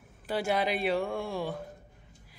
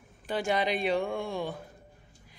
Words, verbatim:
तो जा रही हो?